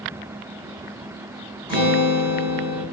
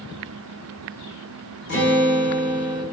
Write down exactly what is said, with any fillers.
(no speech)